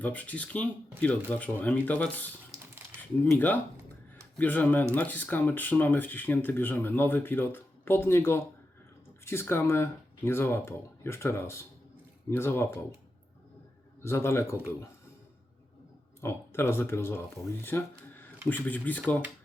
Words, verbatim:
Dwa przyciski, pilot zaczął emitować, miga. Bierzemy, naciskamy, trzymamy wciśnięty, bierzemy nowy pilot, pod niego wciskamy, nie załapał. Jeszcze raz, nie załapał. Za daleko był. O, teraz dopiero załapał, widzicie? Musi być blisko